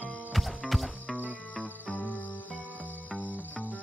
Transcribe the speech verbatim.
(no speech)